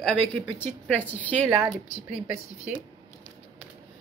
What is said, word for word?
avec les petites plastifiées là, les petits primes plastifiés.